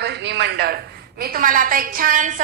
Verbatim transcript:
भजनी मंडळ. मी तुम्हाला आता एक छान